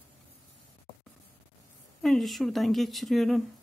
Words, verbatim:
Önce şuradan geçiriyorum.